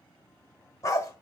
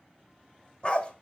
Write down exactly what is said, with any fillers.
(no speech)